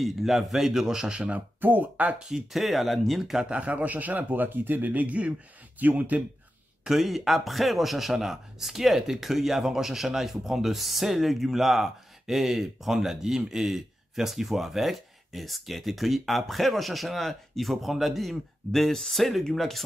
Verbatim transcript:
la veille de Rosh Hashanah pour acquitter à la Nilkat Achar Rosh Hashanah, pour acquitter les légumes qui ont été cueillis après Rosh Hashanah. Ce qui a été cueilli avant Rosh Hashanah, il faut prendre de ces légumes-là et prendre la dîme et faire ce qu'il faut avec. Et ce qui a été cueilli après Rosh Hashanah, il faut prendre la dîme de ces légumes-là qui sont